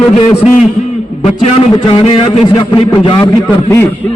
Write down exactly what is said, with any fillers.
ਜੇ ਅਸੀਂ ਬੱਚਿਆਂ ਨੂੰ ਬਚਾਣੇ ਆ ਤੇ ਅਸੀਂ ਆਪਣੀ ਪੰਜਾਬ ਦੀ ਧਰਤੀ